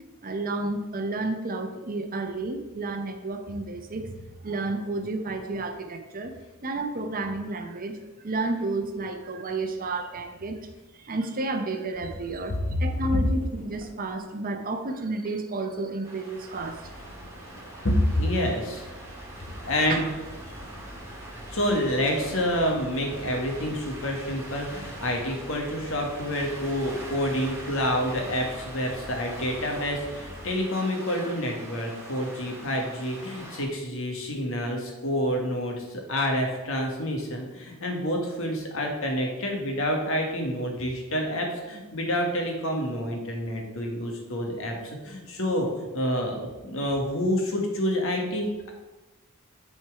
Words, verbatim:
Uh, learn, uh, learn cloud e- early, learn networking basics, learn four G, five G architecture, learn a programming language, learn tools like uh, Wireshark and Git, and stay updated every year. Technology changes fast, but opportunities also increases fast. Yes, and so let's uh, make everything super simple. I equal to software co- coding, cloud, apps, website, database, telecom equal to network, four G, five G, six G, signals, core nodes, R F transmission, and both fields are connected. Without I T, no digital apps. Without telecom, no internet to use those apps. So, uh, uh, who should choose I T?